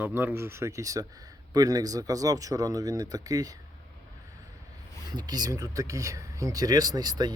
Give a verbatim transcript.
Обнаружив, що якийсь пильник заказав вчора, але він не такий. Якийсь він тут такий інтересний стає.